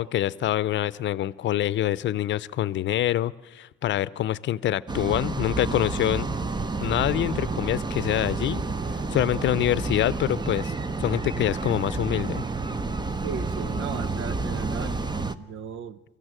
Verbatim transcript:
que haya estado alguna vez en algún colegio de esos niños con dinero para ver cómo es que interactúan. Nunca he conocido a nadie, entre comillas, que sea de allí, solamente en la universidad, pero pues son gente que ya es como más humilde. Sí, sí, no, de verdad, yo